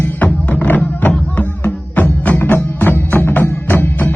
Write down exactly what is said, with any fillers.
(no speech)